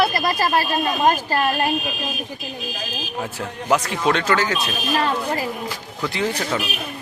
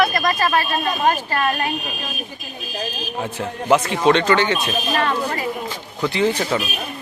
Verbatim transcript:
কালকে বাঁচাবার জন্য বাসটা লাইন থেকে ওদিকে চলে গেছে। আচ্ছা, বাস কি পড়ে টড়ে গেছে? না, পড়েনি। ক্ষতি হয়েছে কারো?